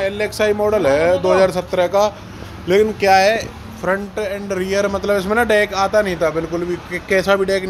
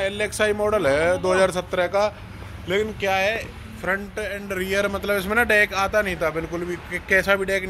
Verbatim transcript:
L x I model है दो हज़ार सत्रह का, लेकिन क्या है फ्रंट एंड रियर मतलब इसमें ना डेक आता नहीं था बिल्कुल भी, कैसा भी डेक